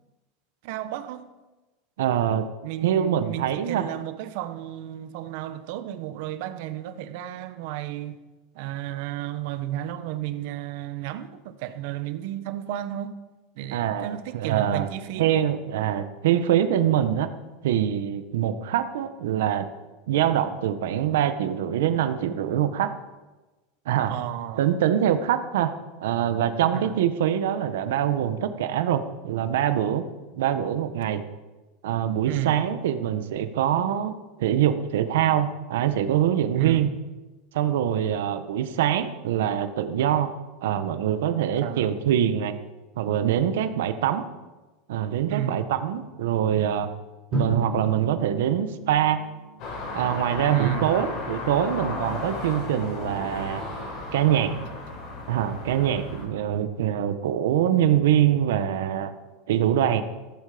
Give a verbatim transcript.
cao quá không? Ờ, theo mình mình mình chỉ thấy cần là ha, một cái phòng phòng nào được tối mình ngủ, rồi ban ngày mình có thể ra ngoài, à, ngoài Vịnh Hạ Long rồi mình, à, ngắm cảnh rồi mình đi tham quan thôi, để, để cho à, nó tiết kiệm được phần ờ, chi phí. theo à, chi phí bên mình á thì một khách á, là dao động từ khoảng ba triệu rưỡi đến năm triệu rưỡi một khách. À, tính Ờ, tính theo khách ha. Ờ, và trong cái chi à, phí đó là đã bao gồm tất cả rồi, là ba bữa ba bữa một ngày. Ờ, buổi ừm, sáng thì mình sẽ có thể dục thể thao, à, sẽ có hướng dẫn ừm, viên. Xong rồi ờ, buổi sáng là tự do. Ờ, mọi người có thể chèo à, thuyền này, hoặc là đến các bãi tắm. À, đến các bãi ừm, tắm rồi ờ, mình hoặc là mình có thể đến spa. À, ngoài ra buổi tối ừm, buổi tối mình còn có chương trình là ca nhạc. À, ca nhạc ờ, ờ, của nhân viên và thủy thủ đoàn.